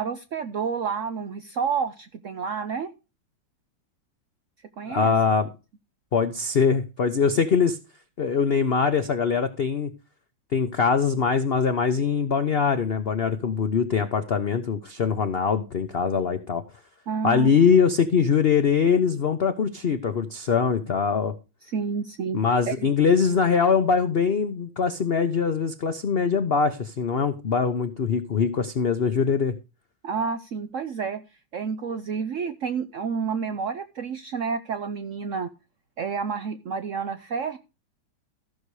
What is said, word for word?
hospedou lá num resort que tem lá, né? Você conhece? Ah, pode ser, pode ser. Eu sei que eles, eh, o Neymar e essa galera tem, tem casas mais, mas é mais em Balneário, né? Balneário Camboriú tem apartamento, o Cristiano Ronaldo tem casa lá e tal. Ah, Ali eu sei que em Jurerê eles vão pra curtir, pra curtição e tal. sim, sim. Mas É, Ingleses, na real, é um bairro bem classe média, às vezes classe média baixa, assim, não é um bairro muito rico, rico assim mesmo é Jurerê. ah, sim, pois é. É, inclusive, tem uma memória triste, né? Aquela menina, é, a Mari- Mariana Ferrer,